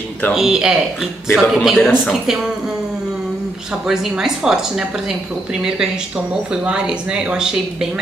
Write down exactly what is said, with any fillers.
Então, e, é, e beba só que com tem moderação. Uns que tem um, um saborzinho mais forte, né? Por exemplo, o primeiro que a gente tomou foi o Ares, né? Eu achei bem mais